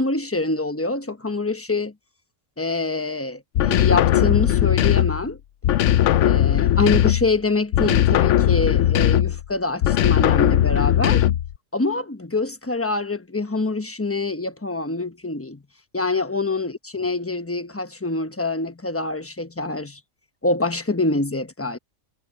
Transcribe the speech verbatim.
hamur işlerinde oluyor. Çok hamur işi e, yaptığımı söyleyemem. E, hani bu şey demek değil tabii ki, e, yufka da açtım annemle beraber. Ama göz kararı bir hamur işini yapamam, mümkün değil. Yani onun içine girdiği kaç yumurta, ne kadar şeker, o başka bir meziyet galiba.